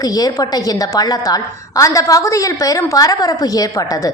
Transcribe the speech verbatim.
ஏற்பட்ட இந்த பள்ளத்தால் அந்த பகுதியில் பெரும் பரபரப்பு ஏற்பட்டது.